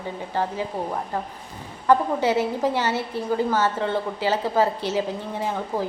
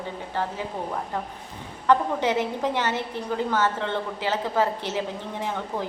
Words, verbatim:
കേട്ടോ, അതിലെ പോവാം കേട്ടോ. അപ്പോൾ കൂട്ടുകാരെ, ഇനിയിപ്പോൾ ഞാൻ ഇക്കും കൂടി മാത്രമുള്ള കുട്ടികളൊക്കെ പറക്കിയില്ലേ. അപ്പം ഇനി ഇങ്ങനെ ഞങ്ങൾ പോയി